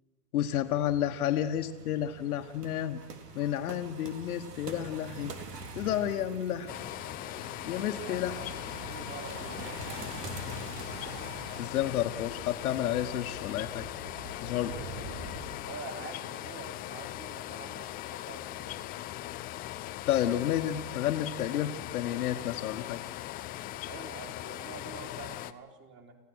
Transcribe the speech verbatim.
وسبعة لحالي عشت لحلحناهم من عند المسترحلحي تقدر يا ملح يا مسترح. ازاي متعرفوش؟ حتى تعمل عليه سيرش ولا اي حاجة مظهر. طيب الأغنية دي اتغنت تقريبا في الثمانينات مثلا ولا حاجة.